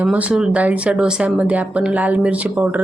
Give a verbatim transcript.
मसूर डाळीच्या डोस्यामध्ये आपण लाल मिरची पावडर